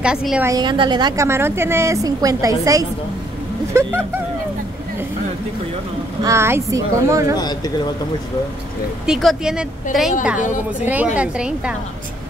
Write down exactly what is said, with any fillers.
Casi le va llegando a la edad. Camarón tiene cincuenta y seis. Ay, sí, ¿cómo no? Tico le falta mucho, ¿verdad? Tico tiene treinta, treinta, treinta.